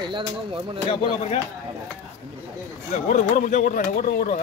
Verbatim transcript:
இல்லாதவங்க மர்மம் இல்ல ஓட முடிஞ்சா ஓடுறாங்க ஓடுறவங்க ஓடுறாங்க